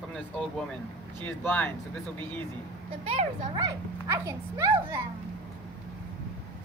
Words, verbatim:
from this old woman. She is blind, so this will be easy. The berries are ripe. I can smell them.